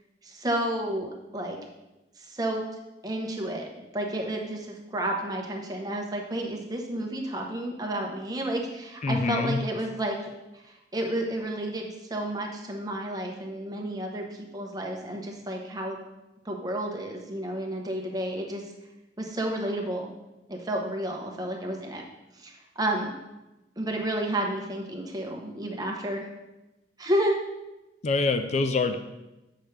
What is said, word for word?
so, like, soaked into it, like, it it just has grabbed my attention, and I was like, "Wait, is this movie talking about me?" Like, I felt like Mhm. it was, like it wa it related so much to my life and many other people's lives and just, like, how the world is, you know, in a day-to-day. It just was so relatable. It felt real. It felt like I was in it. Um, but it really had me thinking too, even after. Oh, yeah, those are